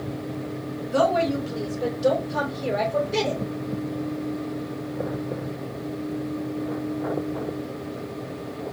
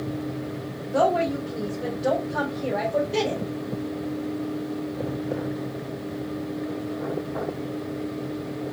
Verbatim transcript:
Go where you please, but don't come here. I forbid it.